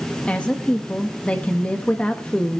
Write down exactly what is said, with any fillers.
As a people, they can live without food